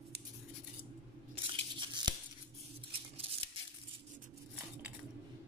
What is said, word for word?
(no speech)